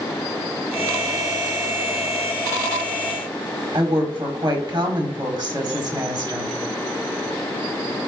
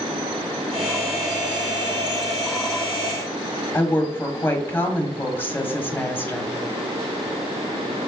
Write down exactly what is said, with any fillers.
I work for quite common folks, says his master.